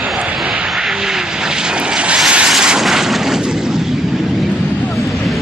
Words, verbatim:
(no speech)